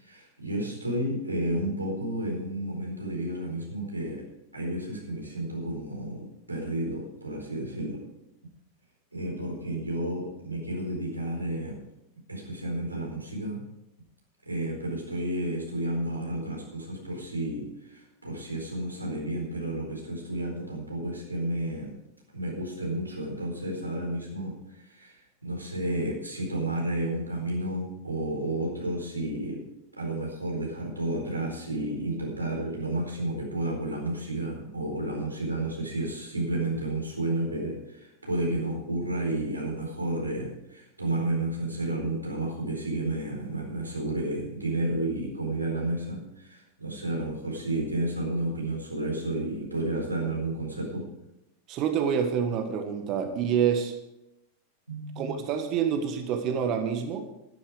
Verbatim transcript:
Yo estoy eh, un poco en un momento de vida ahora mismo que hay veces que me siento como perdido, por así decirlo, eh, porque yo me quiero dedicar eh, especialmente a la música, eh, pero estoy eh, estudiando ahora otras cosas por si, por si eso no sale bien, pero lo que estoy estudiando tampoco es que me, me guste mucho, entonces ahora mismo no sé si tomar eh, un camino o, o otro, si a lo mejor dejar todo atrás y intentar lo máximo que pueda con la música, o la música no sé si es simplemente un sueño que puede que no ocurra y a lo mejor eh, tomarme más en serio algún trabajo que sí que me, me, me asegure dinero y comida en la mesa. No sé, a lo mejor si tienes alguna opinión sobre eso y podrías darme algún consejo. Solo te voy a hacer una pregunta y es, ¿cómo estás viendo tu situación ahora mismo?